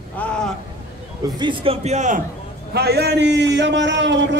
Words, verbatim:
A vice-campeã Rayane Amaral.